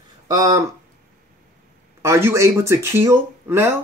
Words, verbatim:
Um, are you able to kill now?